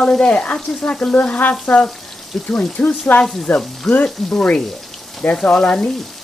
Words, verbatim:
All of that. I just like a little hot sauce between two slices of good bread. That's all I need.